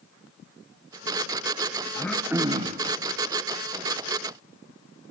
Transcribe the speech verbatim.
(no speech)